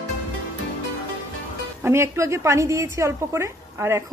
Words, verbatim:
আমি একটু আগে পানি দিয়েছি অল্প করে, আর এখন